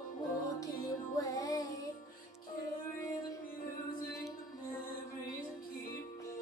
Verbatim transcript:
Walking away.